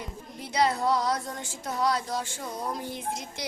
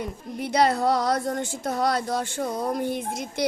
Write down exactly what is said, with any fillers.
বিদায় হজ অনুষ্ঠিত হয় দশম হিজরিতে।